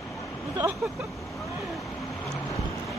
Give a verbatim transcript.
무서워.